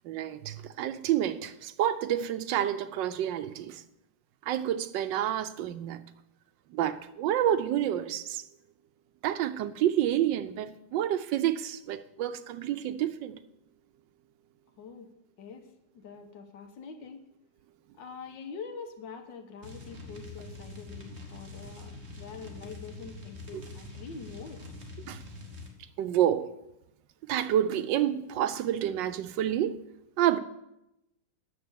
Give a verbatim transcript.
Right, the ultimate spot the difference challenge across realities. I could spend hours doing that. But what about universes that are completely alien? But what if physics like, works completely different? Oh, yes, that uh, fascinating. Uh, a universe where the gravity pulls us sideways or uh, where light doesn't exist and we know it. Whoa, that would be impossible to imagine fully. Our